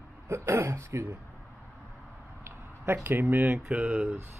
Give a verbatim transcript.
Excuse me. I came in because